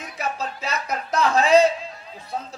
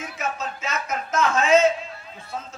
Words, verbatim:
का परित्याग करता है तो संत